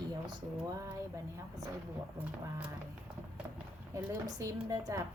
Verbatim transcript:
เขียวสวยบัดนี้เราก็ใส่บวกลงไปอย่าลืมซิมเด้อจ้ะ